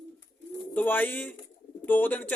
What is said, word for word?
ਦਵਾਈ ਦੋ ਦਿਨ